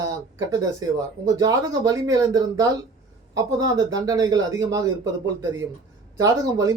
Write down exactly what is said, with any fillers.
கெட்ட தசைவார். உங்கள் ஜாதகம் வலிமை இழந்திருந்தால் அப்போ தான் அந்த தண்டனைகள் அதிகமாக இருப்பது போல் தெரியும். ஜாதகம் வலிமை